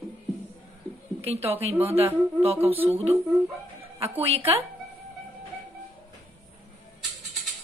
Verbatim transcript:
Quem toca em banda toca o surdo. A cuíca.